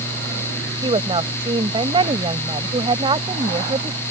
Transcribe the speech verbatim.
He was now seen by many young men who had not been near her before.